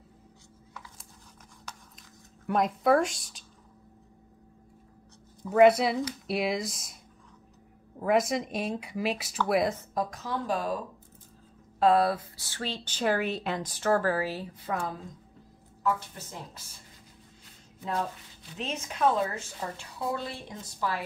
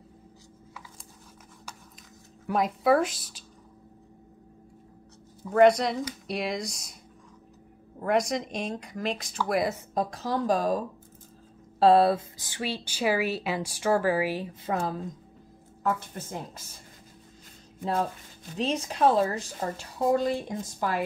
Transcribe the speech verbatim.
My first resin is resin ink mixed with a combo of sweet cherry and strawberry from Octopus Inks. Now, these colors are totally inspired